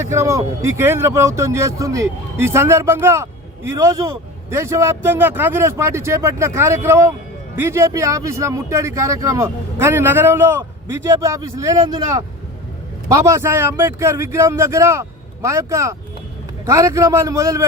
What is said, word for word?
కార్యక్రమం ఈ కేంద్ర ప్రభుత్వం చేస్తుంది. ఈ సందర్భంగా ఈరోజు దేశవ్యాప్తంగా కాంగ్రెస్ పార్టీ చేపట్టిన కార్యక్రమం బీజేపీ ఆఫీసుల ముట్టడి కార్యక్రమం. కానీ నగరంలో బీజేపీ ఆఫీసు లేనందున బాబాసాహెబ్ అంబేద్కర్ విగ్రహం దగ్గర మా యొక్క కార్యక్రమాన్ని మొదలు